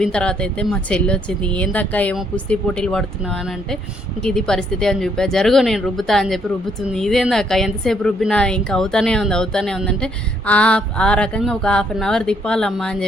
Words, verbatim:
దీని తర్వాత అయితే మా చెల్లి వచ్చింది, ఏందక్క ఏమో కుస్తీ పోటీలు పడుతున్నావు అని అంటే ఇంక ఇది పరిస్థితి అని చెప్పా. జరుగు నేను రుబ్బుతా అని చెప్పి రుబ్బుతుంది. ఇదేందక్క ఎంతసేపు రుబ్బినా ఇంకా అవుతానే ఉంది అవుతానే ఉందంటే ఆ ఆ రకంగా ఒక హాఫ్ అన్ అవర్ తిప్పాలమ్మా అని చెప్పి